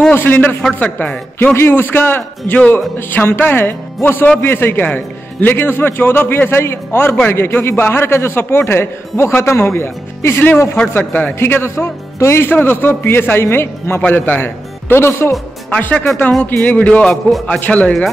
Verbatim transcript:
वो सिलेंडर फट सकता है, क्योंकि उसका जो क्षमता है वो सौ पी एस आई का है, लेकिन उसमें चौदह पी एस आई और बढ़ गया क्योंकि बाहर का जो सपोर्ट है वो खत्म हो गया, इसलिए वो फट सकता है। ठीक है दोस्तों, तो इस तरह दोस्तों पी एस आई में मापा जाता है। तो दोस्तों आशा करता हूँ कि ये वीडियो आपको अच्छा लगेगा।